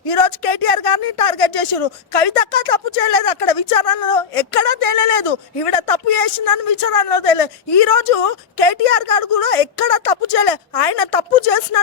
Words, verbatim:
ఈ రోజు కేటీఆర్ గారిని టార్గెట్ చేశారు. కవితక్క తప్పు చేయలేదు, అక్కడ విచారణలో ఎక్కడా తేలలేదు. ఈవిడ తప్పు చేసిందని విచారణలో తేలేదు. ఈ రోజు కేటీఆర్ గారు కూడా ఎక్కడ తప్పు చేయలేదు. ఆయన తప్పు చేసిన